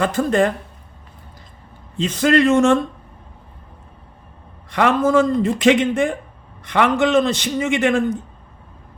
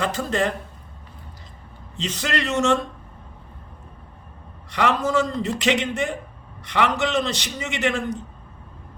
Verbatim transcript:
같은데 있을 유는 한문은 육 획인데 한글로는 십육이 되는